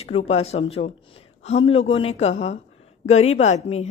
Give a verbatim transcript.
कृपा समझो। हम लोगों ने कहा गरीब आदमी है,